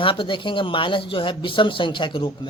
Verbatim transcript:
यहाँ पे देखेंगे माइनस जो है विषम संख्या के रूप में,